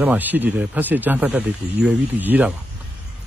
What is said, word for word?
ဒါမှရှိတည်တဲ့ဖက်စစ်ကျန်းဖက်တပ်တွေကိုရွယ်ပြီးသူရေးတာပါ